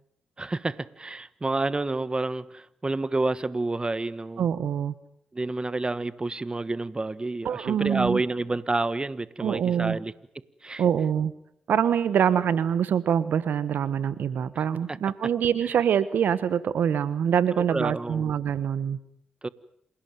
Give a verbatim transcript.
Mga ano 'no, parang walang magawa sa buhay 'no. Oo. Hindi naman na kailangang i-post yung mga gano'ng bagay, ah, siyempre Mm. away ng ibang tao 'yan ba't ka Oo. makikisali. Oo, parang may drama ka na nga gusto mo pa magbasa ng drama ng iba, parang naku hindi rin siya healthy, ah, sa totoo lang, ang dami kong Sobra, nabasang oo. mga gano'n. Tot